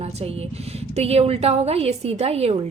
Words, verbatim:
चाहिए। तो ये उल्टा होगा, ये सीधा, ये उल्टा।